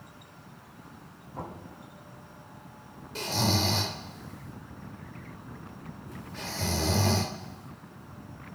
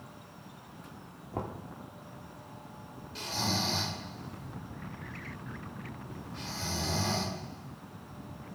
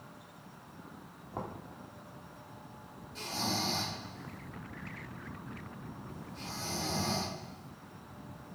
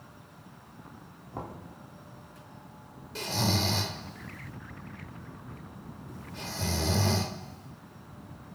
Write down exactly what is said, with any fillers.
(no speech)